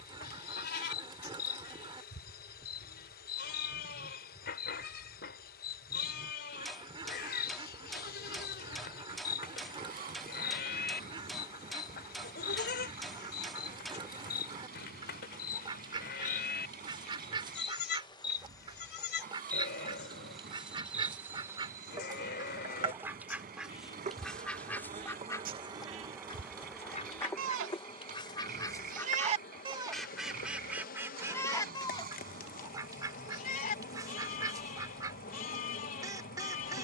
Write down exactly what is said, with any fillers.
(no speech)